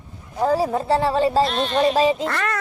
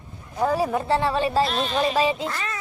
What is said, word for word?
ઓલી મર્દાના વાળી બાઈ મૂછ વાળી બાઈ હતી.